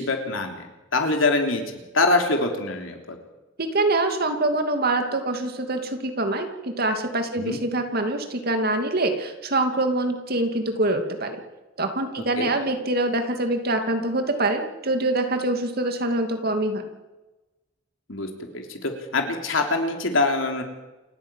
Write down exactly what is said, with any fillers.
বেশিরভাগ না নেন, তাহলে যারা নিয়েছে তারা আসলে কতটা নিরাপদ? টিকা নেওয়া সংক্রমণ ও মারাত্মক অসুস্থতার ঝুঁকি কমায়, কিন্তু আশেপাশের হুম, বেশিরভাগ মানুষ টিকা না নিলে সংক্রমণ চেইন কিন্তু গড়ে উঠতে পারে। তখন টিকা ওকে। নেওয়া ব্যক্তিরাও দেখা যাবে একটু আক্রান্ত হতে পারে, যদিও দেখা যায় অসুস্থতা সাধারণত কমই হয়। বুঝতে পেরেছি। তো আপনি ছাতার নিচে দাঁড়ানোর